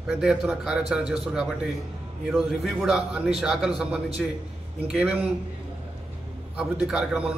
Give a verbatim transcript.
పెద్ద ఎత్తున కార్యాచరణ చేస్తారు కాబట్టి ఈరోజు రివ్యూ కూడా అన్ని శాఖలకు సంబంధించి ఇంకేమేమి అభివృద్ధి కార్యక్రమాలు